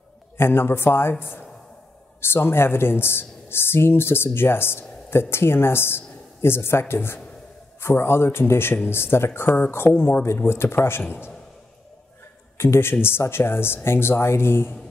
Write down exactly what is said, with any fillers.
And number five, some evidence seems to suggest that T M S is effective for other conditions that occur comorbid with depression. Conditions such as anxiety,